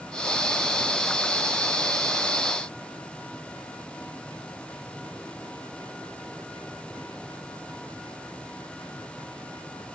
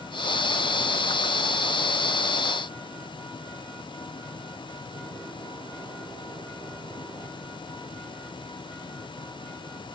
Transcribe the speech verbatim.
(no speech)